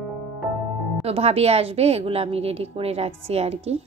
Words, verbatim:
তো ভাবি আসবে, এগুলো আমি রেডি করে রাখছি আর কি।